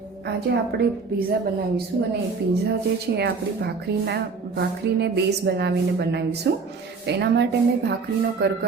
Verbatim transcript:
આજે આપણે પીઝા બનાવીશું અને પીઝા જે છે એ આપણી ભાખરીના ભાખરીને બેઝ બનાવીને બનાવીશું. તો એના માટે મેં ભાખરીનો કરકરો